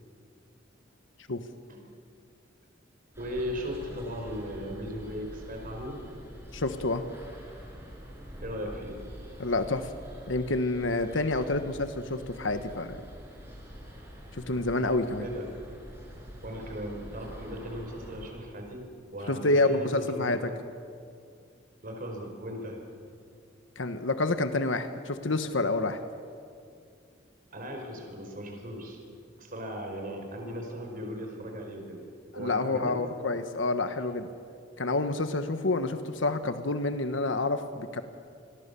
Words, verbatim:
شوف. وشفت طبعا بريزون بريك، سمعت عنه؟ شفته اه. ايه رأيك فيه؟ لا تحفة. يمكن آه، تاني او تالت مسلسل شفته في حياتي فعلا. شفته من زمان قوي ايه كمان. ده؟ وانا كمان تعرف ان ده تاني مسلسل انا شفته في حياتي شفت ايه اول وعجبني مسلسل في جدا. حياتك؟ لا كازا، وانت؟ كان لا كازا كان تاني واحد، شفت لوسيفر اول واحد. انا عارف لوسيفر بس ما شفتوش. بس انا يعني عندي ناس صحابي بيقولوا لي اتفرج عليه وكده. هو لا هو عجبك هو ولا؟ كويس اه، لا حلو جدا. كان اول مسلسل اشوفه، انا شفته بصراحة كفضول مني ان انا اعرف بك...